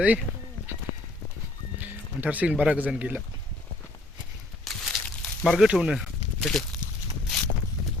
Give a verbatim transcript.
मोनथारसिगोन बारा गोजान गैला मार गोथौनो